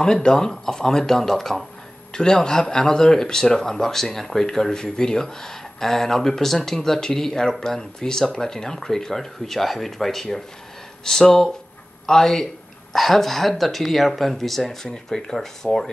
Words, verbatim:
Amit Dunn of amit dunn dot com. Today I'll have another episode of unboxing and credit card review video, and I'll be presenting the T D Aeroplan Visa Platinum credit card, which I have it right here. So I have had the T D Aeroplan Visa Infinite credit card for a